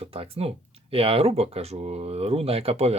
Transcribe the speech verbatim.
так, ну, я грубо кажу, руна, яка пов'язана.